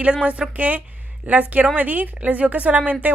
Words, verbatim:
Y les muestro que las quiero medir. Les digo que solamente